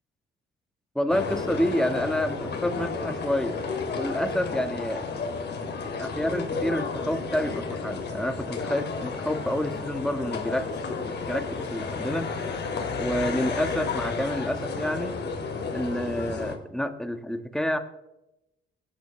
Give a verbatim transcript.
والله القصة دي يعني أنا ما كنتش خايف منها شوية، وللأسف يعني أحيانا كتير التخوف بتاعي بيبقى في محله. يعني أنا كنت متخايف متخوف في أول السيزون برضه من الجلاكتيكس الجلاكتيكس اللي عندنا، وللأسف مع كامل الأسف يعني ال- ن- الحكاية